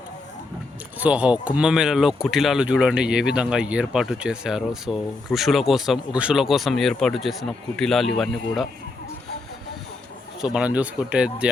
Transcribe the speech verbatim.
So కుంభమేళలో కుటిలాలు చూడండి ఏ విధంగా ఏర్పాటు చేశారో. సో ఋషుల కోసం ఋషుల కోసం ఏర్పాటు చేసిన కుటిలాలు ఇవన్నీ కూడా. సో మనం చూసుకుంటే